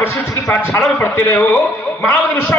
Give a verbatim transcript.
प्रशिक्षण की पाठशाला में पढ़ते रहे हो, महामंत्र